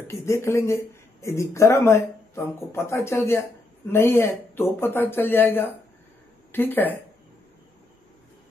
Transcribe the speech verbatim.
करके देख लेंगे। यदि गर्म है तो हमको पता चल गया, नहीं है तो पता चल जाएगा। ठीक है।